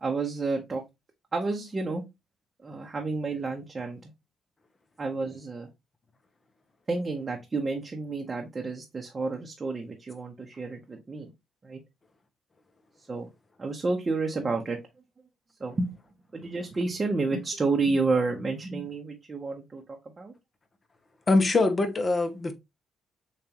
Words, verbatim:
I was uh, talk. I was, you know, uh, having my lunch, and I was uh, thinking that you mentioned me that there is this horror story which you want to share it with me, right? So I was so curious about it. So could you just please tell me which story you were mentioning me, which you want to talk about? I'm sure, but uh, bef-